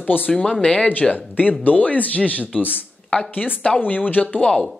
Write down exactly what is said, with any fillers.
possui uma média de dois dígitos. Aqui está o yield atual.